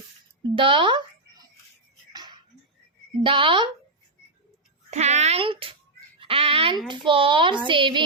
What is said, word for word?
The dove thanked ant for saving